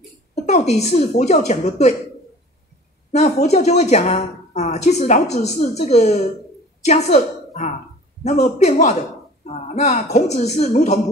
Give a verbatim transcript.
那到底是佛教讲的对？那佛教就会讲啊啊，其实老子是这个迦叶啊，那么变化的啊，那孔子是如同